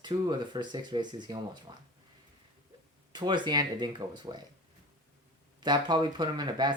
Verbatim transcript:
two of the first six races he almost won. Towards the end, it didn't go his way. That probably put him in a bad